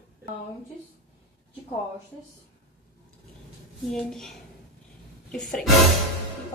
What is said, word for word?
Antes, de costas e ele de frente.